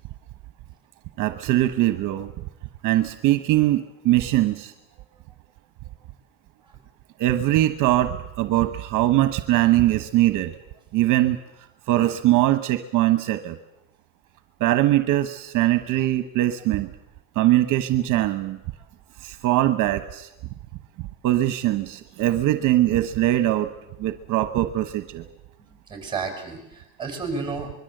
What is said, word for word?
Absolutely, bro. And speaking missions, every thought about how much planning is needed, even for a small checkpoint setup. Parameters, sanitary placement, communication channel, fallbacks, positions, everything is laid out with proper procedure. Exactly. Also, you know,